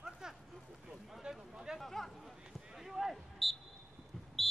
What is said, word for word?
Marcel! Marcel!